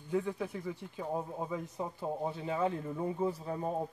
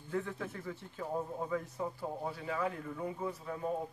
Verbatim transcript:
des espèces exotiques envahissantes en, en général, et le longos vraiment en